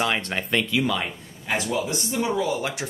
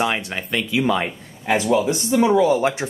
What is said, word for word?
signs, and I think you might as well. This is the Motorola Electra